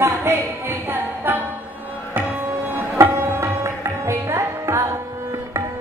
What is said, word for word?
Hey, hey, hey.